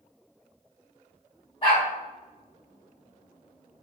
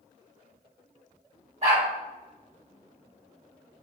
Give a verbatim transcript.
(no speech)